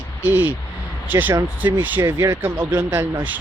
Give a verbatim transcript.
i cieszącymi się wielką oglądalnością.